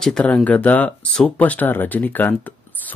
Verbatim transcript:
ಚಿತ್ರರಂಗದ super star Rajinikanth